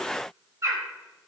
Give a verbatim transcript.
(no speech)